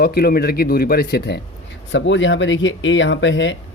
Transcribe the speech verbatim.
सौ किलोमीटर की दूरी पर स्थित है। सपोज यहाँ पे देखिए ए यहाँ पे है